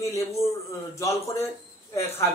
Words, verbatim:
লেবুর জল করে খাবে।